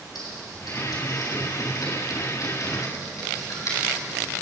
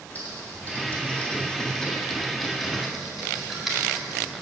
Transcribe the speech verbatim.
(no speech)